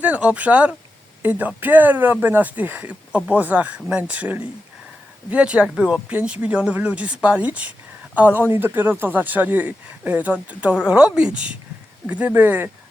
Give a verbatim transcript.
ten obszar i dopiero by nas w tych obozach męczyli. Wiecie, jak było? pięć milionów ludzi spalić, ale oni dopiero to zaczęli to, to robić. Gdyby